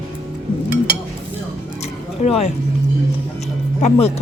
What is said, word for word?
อร่อยปลาหมึก